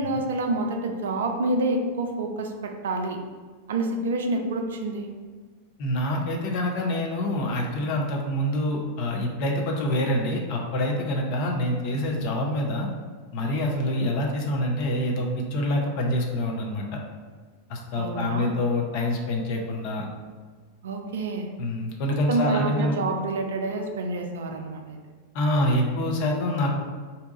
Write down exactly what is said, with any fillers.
నేను అసల మొదట జాబ్ మీదే ఎక్కువ ఫోకస్ పెట్టాలి అన్న సిట్యుయేషన్ ఎప్పుడొచ్చింది? నాకైతే గనక నేను యాక్చువల్‌గా అంతకుముందు ఆహ్, ఇప్పుడైతే కొంచెం వేరండి. అప్పుడైతే గనక నేను చేసే జాబ్ మీద మరీ అసలు ఎలా చేసేవాడినంటే ఏదో పిచ్చోడిలాగా పని చేసుకునేవాడిననమాట. అసల అవునా? ఫ్యామిలీతో టైమ్ స్పెండ్ చేయకుండా ఓకే. హ్మ్. కొన్ని కొన్ని మొత్తం సార్లు అంటే అంతా మేము జాబ్ రిలేటెడే స్పెండ్ చేసేవారనమాట అయితే. ఆ! ఎక్కువ శాతం నాకు